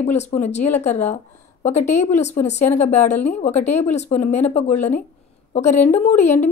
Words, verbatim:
table spoon జీలకర్ర, ఒక table spoon శనగ బేడల్ని, ఒక టేబుల్ స్పూన్ మినపగుళ్ళని, ఒక రెండు మూడు ఎండు